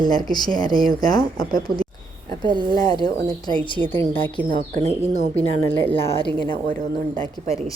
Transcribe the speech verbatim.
എല്ലാവർക്കും ഷെയർ ചെയ്യുക. അപ്പോൾ പുതിയ അപ്പോൾ എല്ലാവരും ഒന്ന് ട്രൈ ചെയ്ത് ഉണ്ടാക്കി നോക്കണം. ഈ നോമ്പിനാണല്ലോ എല്ലാവരും ഇങ്ങനെ ഓരോന്നും ഉണ്ടാക്കി പരീക്ഷ